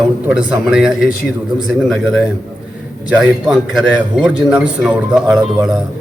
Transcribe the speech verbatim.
ਹੁਣ ਤੁਹਾਡੇ ਸਾਹਮਣੇ ਆ ਇਹ ਸ਼ਹੀਦ ਊਧਮ ਸਿੰਘ ਨਗਰ ਹੈ, ਚਾਹੇ ਭੰਖਰ ਹੈ, ਹੋਰ ਜਿੰਨਾ ਵੀ ਸਨੌਰ ਦਾ ਆਲਾ ਦੁਆਲਾ